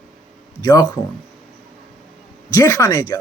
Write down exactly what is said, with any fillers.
যখন যেখানে যাও